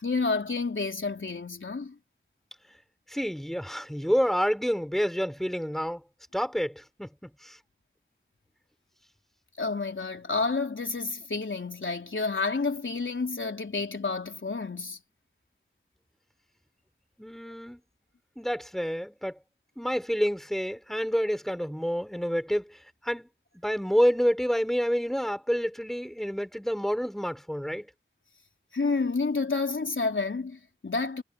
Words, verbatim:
You're arguing based on feelings, no? See, you- you're arguing based on feelings now. Stop it. Oh my god, all of this is feelings. Like you're having a feelings uh, debate about the phones. Hmm, that's fair, but my feelings say Android is kind of more innovative, and by more innovative, I mean, I mean, you know, Apple literally invented the modern smartphone, right? Hmm, in two thousand seven, that